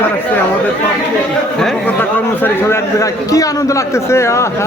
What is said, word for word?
আমাদের কর্মচারী সবাই এক জায়গায় কি আনন্দ লাগতেছে।